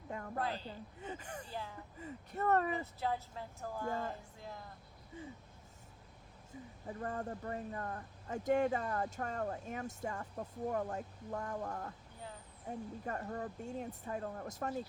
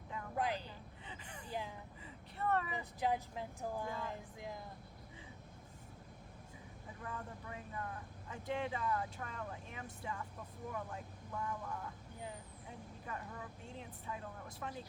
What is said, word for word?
down right. barking. Yeah. Killer. Those judgmental eyes, yeah. yeah. I'd rather bring, uh, I did uh, trial at Amstaff before, like Lala. Yeah. And we got her obedience title, and it was funny.